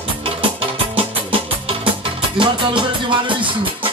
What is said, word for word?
Di Marta Alberti Male Vissu.